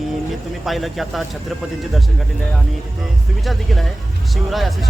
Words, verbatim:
मी तुम्ही पाहिलं की आता छत्रपतींचे दर्शन घडलेले आहे आणि तिथे सुविचार देखील आहे. शिवराय असे